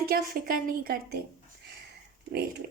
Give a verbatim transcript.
क्या फिक्र नहीं करते। Wait wait